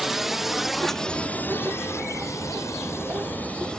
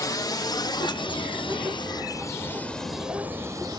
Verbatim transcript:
(no speech)